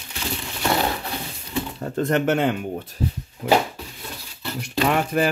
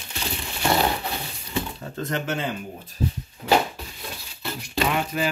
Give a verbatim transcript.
Hát az ebben nem volt. Most átver